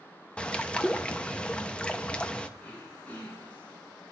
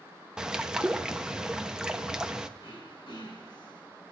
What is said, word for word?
(no speech)